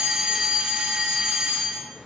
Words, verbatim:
(no speech)